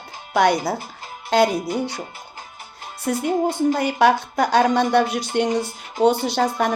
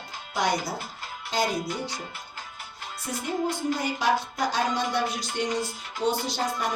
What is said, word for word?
байлық әрине жоқ. Сізде осындай бақытты армандап жүрсеңіз, осы жазғаным